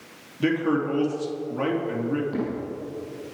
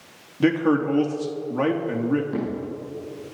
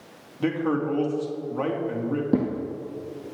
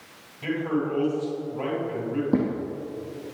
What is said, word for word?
Nick heard oaths ripe and written.